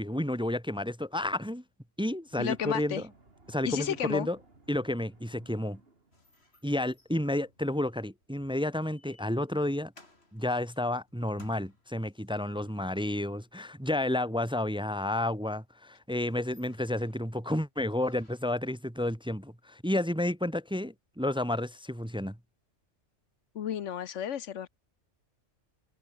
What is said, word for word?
dije, uy, no, yo voy a quemar esto. ¡Ah! Y Y salí lo quemaste. corriendo, salí ¿Y si se corriendo, quemó? corriendo y lo quemé y se quemó. Y al inmediato, te lo juro, Cari, inmediatamente al otro día ya estaba normal. Se me quitaron los mareos, ya el agua sabía a agua, eh, me, se- me empecé a sentir un poco mejor, ya no estaba triste todo el tiempo. Y así me di cuenta que los amarres sí funcionan. Uy, no, eso debe ser horrible.